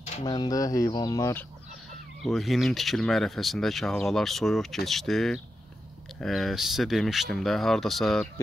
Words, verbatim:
Məndə heyvanlar bu hinin tikilmə ərəfəsindəki havalar soyuq keçdi. Ee, sizə demişdim də, hardasa